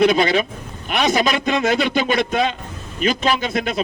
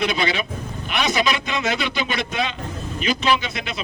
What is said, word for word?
പകരം ആ സമരത്തിന് നേതൃത്വം കൊടുത്ത യൂത്ത് കോൺഗ്രസിന്റെ